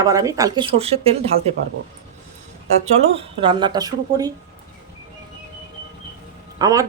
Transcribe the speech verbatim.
আবার আমি কালকে সর্ষের তেল ঢালতে পারবো। তা চলো রান্নাটা শুরু করি। আমার